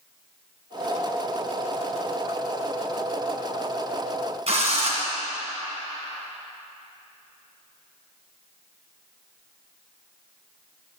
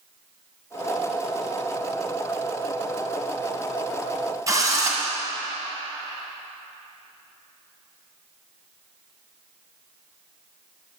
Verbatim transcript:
(no speech)